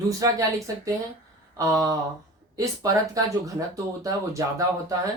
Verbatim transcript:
दूसरा क्या लिख सकते हैं, आ, इस परत का जो घनत्व होता है वो ज़्यादा होता है